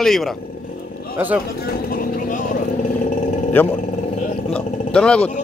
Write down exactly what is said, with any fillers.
libra. Ese... Yo... No, ¿usted no le gusta?